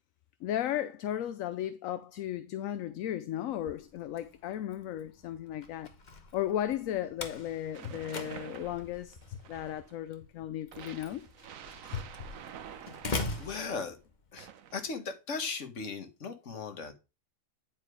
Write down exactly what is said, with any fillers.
There are turtles that live up to two hundred years, no? Or uh, like I remember something like that. Or what is the the, the, the longest that a turtle can live? Do you know? Well, I think that that should be not more than